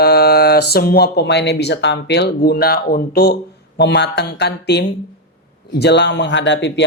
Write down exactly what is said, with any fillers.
uh, semua pemainnya bisa tampil guna untuk mematangkan tim jelang menghadapi Piala